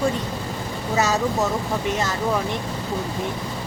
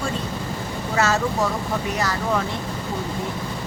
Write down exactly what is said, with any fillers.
করি ওরা আরও বড় হবে, আরও অনেক করবে,